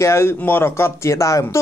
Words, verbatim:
kêu mò cọt chia đàm